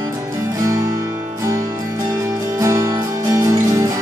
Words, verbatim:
(no speech)